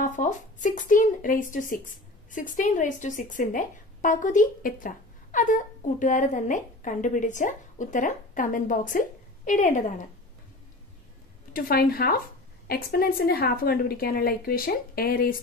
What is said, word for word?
half of sixteen raised to six. sixteen raised to six ന്റെ പകുതി എത്ര? അത് കൂട്ടുകാരെ തന്നെ കണ്ടുപിടിച്ച് ഉത്തരം കമന്റ് ബോക്സിൽ ഇടേണ്ടതാണ്. To find half, exponents in half കണ്ടുപിടിക്കാനുള്ള equation a raised